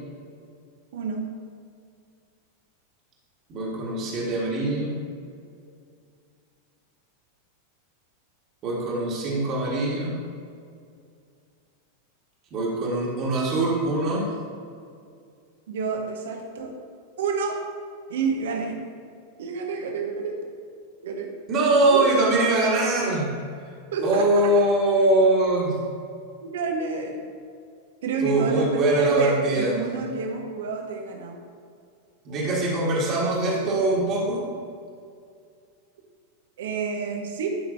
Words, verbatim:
Uno. Voy con un siete amarillo. Voy con un cinco amarillo. Voy con un uno azul, uno. Yo te salto uno y gané. Y gané, gané, gané. gané. ¡No! Yo también iba a ganar. ¡Oh! Gané. Creo que muy buena la partida. Uno que hemos jugado te he ganado. Dica, si conversamos de esto un poco. Eh, sí.